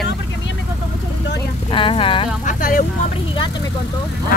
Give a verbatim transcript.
No, porque a mí me contó muchas historias. Ajá. Hasta de un hombre gigante me contó.